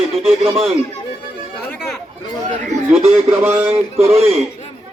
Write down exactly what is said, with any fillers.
द्वितीय क्रमांक द्वितीय क्रमांक करोळे